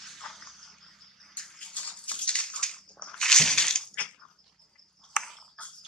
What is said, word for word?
(no speech)